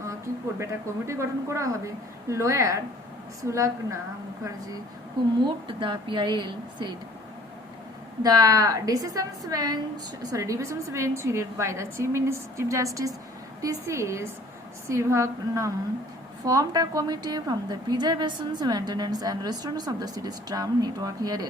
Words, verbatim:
কি করবে, একটা কমিটি গঠন করা হবে। Lawyer Sulagna Mukherjee who moved the P I L said the decisions bench sorry divisions bench headed by the Chief Minister Chief Justice T C S Sivagnam formed a committee from the preservation, maintenance and restoration of the city's tram network here.